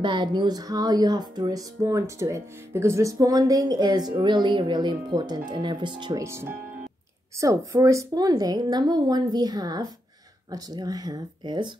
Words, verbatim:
bad news, how you have to respond to it, because responding is really, really important in every situation. So for responding, number one we have, actually I have is,